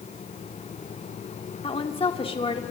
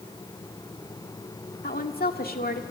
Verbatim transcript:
How unselfish you are to